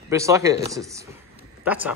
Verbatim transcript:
But it's like a, it's, it's that's a